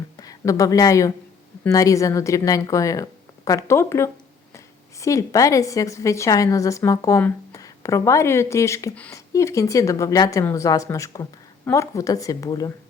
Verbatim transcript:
Добавляю нарізану дрібненько картоплю, сіль, перець, як звичайно, за смаком. Проварюю трішки і в кінці додаватиму засмажку, моркву та цибулю.